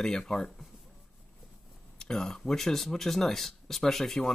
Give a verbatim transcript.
apart, uh, which is which is nice, especially if you want